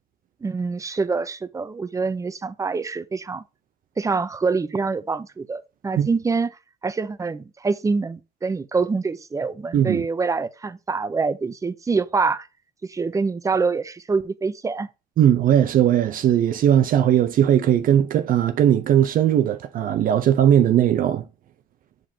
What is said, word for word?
嗯，是的，是的，我觉得你的想法也是非常非常合理，非常有帮助的。那嗯今天还是很开心能跟你沟通这些，我们对嗯，于未来的看法、未来的一些计划，就是跟你交流也是受益匪浅。嗯，我也是，我也是，也希望下回有机会可以跟跟呃跟你更深入的呃聊这方面的内容。